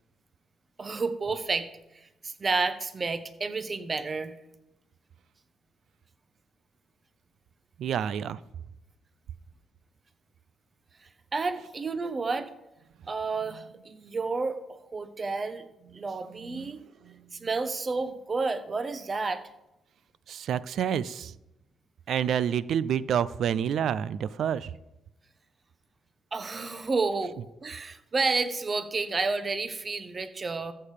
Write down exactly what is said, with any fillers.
Oh, perfect. Snacks make everything better. Yeah, yeah. And you know what? Uh, your hotel lobby smells so good. What is that? Success. And a little bit of vanilla, the first. Oh, well, it's working. I already feel richer.